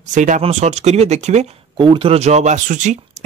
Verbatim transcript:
सेटा आपण सर्च करिवे देखिबे कोउथरो जॉब आसुची